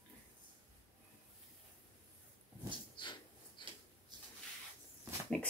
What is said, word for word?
next